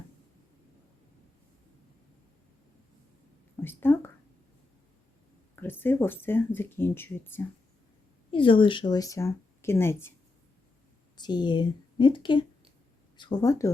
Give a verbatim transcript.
Ось так красиво все закінчується. І залишилося кінець цієї нитки сховати